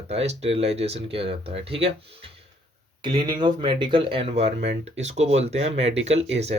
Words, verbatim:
है, स्टेरिलाइजेशन किया जाता है, ठीक है। क्लीनिंग ऑफ मेडिकल एनवायरनमेंट, इसको बोलते हैं मेडिकल एसेंस।